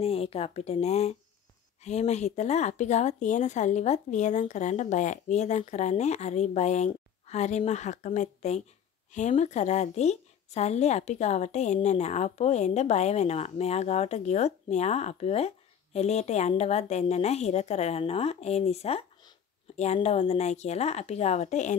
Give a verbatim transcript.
ඒක අපිට නෑ. එහෙම හිතලා අපි ගාව තියෙන සල්ලිවත් වියදම් කරන්න බයයි. වියදම් කරන්නේ හරි බයෙන්, හරිම හකමැත්තෙන්. එහෙම කරද්දී සල්ලි අපි ගාවට එන්නේ නෑ. ආපෝ එන්න බය වෙනවා. මෙයා ගාවට ගියොත් මෙයා අපිව එළියට යන්නවත් දෙන්නේ නෑ, හිර කරගන්නවා. ඒ නිසා යන්න හොඳ නැහැ කියලා අපි ගාවට